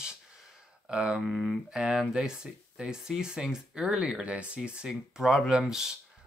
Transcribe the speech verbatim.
um, and they see they see things earlier. They see things, problems